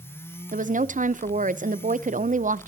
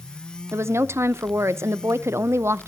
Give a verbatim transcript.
There was no time for words, and the boy could only walk